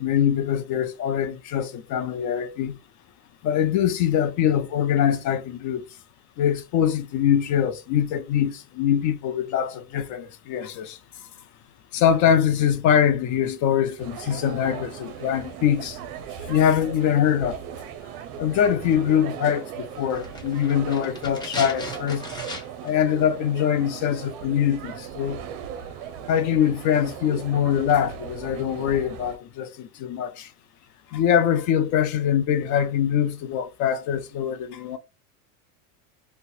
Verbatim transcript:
mainly because there's already trust and familiarity. But I do see the appeal of organized hiking groups. They expose you to new trails, new techniques, and new people with lots of different experiences. Sometimes it's inspiring to hear stories from seasoned hikers who climb peaks you haven't even heard of. I've joined a few group hikes before, and even though I felt shy at first, I ended up enjoying the sense of community still. Hiking with friends feels more relaxed because I don't worry about adjusting too much. Do you ever feel pressured in big hiking groups to walk faster or slower than you want?